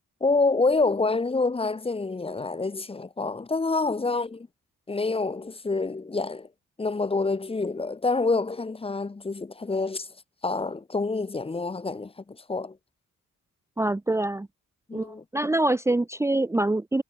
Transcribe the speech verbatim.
我我有关注他近年来的情况，但他好像没有就是演那么多的剧了。但是我有看他就是他的呃综艺节目，我还感觉还不错。啊，对啊，嗯，那那我先去忙一